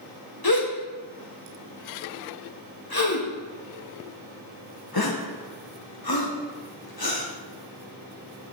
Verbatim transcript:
(no speech)